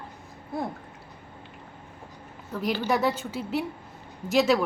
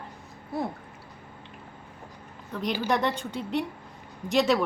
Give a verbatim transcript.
হুম, তো ভেলু দাদার ছুটির দিন যেতে বল।